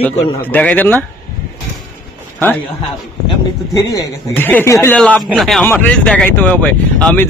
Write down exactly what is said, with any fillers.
দেখাইতেন না? হ্যাঁ, লাভ নাই, আমার দেখাইতে হবে। আমি